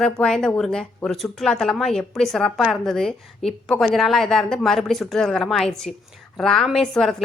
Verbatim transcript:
சிறப்பு வாய்ந்த ஊருங்க. ஒரு சுற்றுலாத்தலமாக எப்படி சிறப்பாக இருந்தது, இப்போ கொஞ்ச நாளாக இதாக இருந்து மறுபடியும் சுற்றுலாத்தலமாக ஆயிடுச்சு. ராமேஸ்வரத்தில்